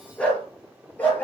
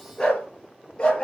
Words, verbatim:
(no speech)